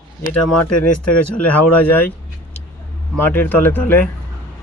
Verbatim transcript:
এটা মাটির নিচ থেকে চলে হাওড়া যায় মাটির তলে তলে।